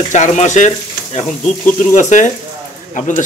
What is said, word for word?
চার মাসের এখন দুধ কতটুকু আছে আপনাদের